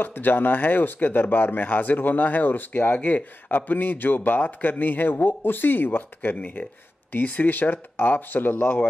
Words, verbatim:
वक्त जाना है, उसके दरबार में हाजिर होना है और उसके आगे अपनी जो बात करनी है वो उसी वक्त करनी है। तीसरी शर्त, आप सल्लल्लाहु